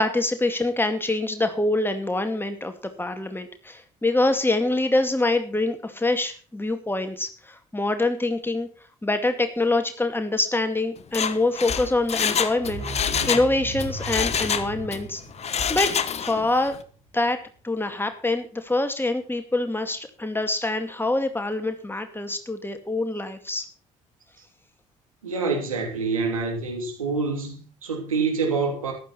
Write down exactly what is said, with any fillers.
participation can change the whole environment of the parliament because young leaders might bring a fresh viewpoints, modern thinking, better technological understanding, and more focus on the employment, innovations, and environments. But for that to na- happen, the first young people must understand how the parliament matters to their own lives. Yeah, exactly. And I think schools should teach about